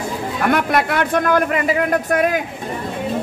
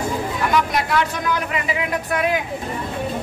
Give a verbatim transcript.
అమ్మ ప్లకార్డ్స్ ఉన్న వాళ్ళు ఫ్రంట్కి రండి ఒకసారి.